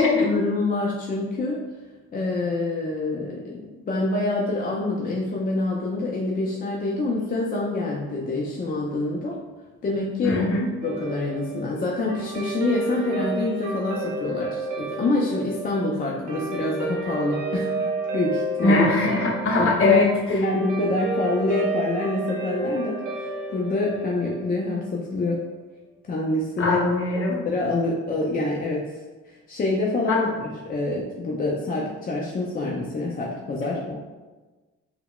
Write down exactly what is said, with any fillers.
Yorumlar çünkü. Eee, ben bayağıdır almadım. En son ben aldığımda elli beşlerdeydi. Onun üstüne zam geldi dedi eşim aldığında. Demek Hı ki hı. olmuştur o kadar en azından. Zaten pişmişini yesen herhalde yüze falan satıyorlar. Ama şimdi İstanbul farkı. Burası biraz daha pahalı. Büyük ihtimal. Aha, evet. Genelde bu kadar pahalı ne yaparlar ne satarlar da. Burada hem yapılıyor hem satılıyor. Tanesine Anlıyorum. lira alıyor. al- Yani evet. Şeyde falan da Ha, var. Ee, burada Sabit Çarşımız var mesela. Sabit Pazar.